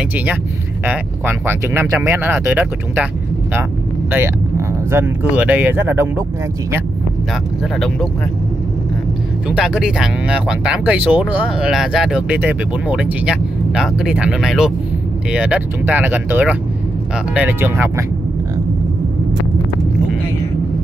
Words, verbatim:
anh chị nhá. Đấy, khoảng khoảng chừng năm trăm mét nữa là tới đất của chúng ta. Đó, đây ạ. À, dân cư ở đây rất là đông đúc nha anh chị nhá. Đó, rất là đông đúc ha. À, chúng ta cứ đi thẳng khoảng tám cây số nữa là ra được D T bảy bốn một anh chị nhá. Đó, cứ đi thẳng đường này luôn thì đất của chúng ta là gần tới rồi. À, đây là trường học này.